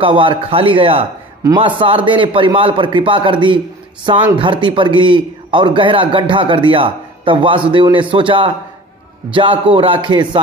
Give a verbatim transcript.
का वार खाली गया। माँ शारदे ने परिमाल पर कृपा कर दी, सांग धरती पर गिरी और गहरा गड्ढा कर दिया। तब वासुदेव ने सोचा, जा को राखे